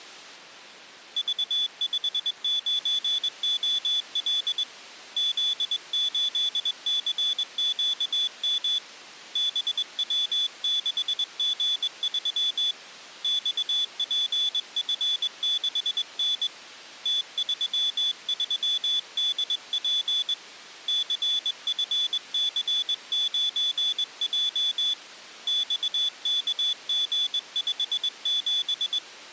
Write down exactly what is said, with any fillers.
(no speech)